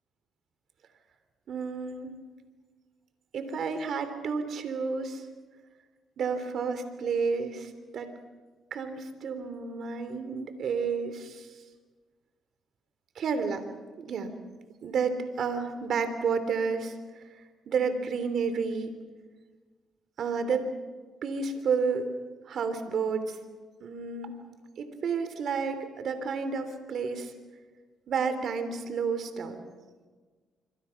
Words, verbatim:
Mm, if I had to choose the first place that comes to mind is Kerala. Yeah, that uh, backwaters, the greenery, uh, the peaceful houseboats. Mm, it feels like the kind of place where time slows down.